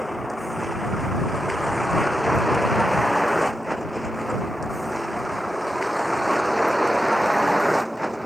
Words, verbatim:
(no speech)